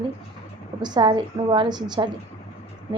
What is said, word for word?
ఒకసారి నువ్వు ఆలోచించాలి.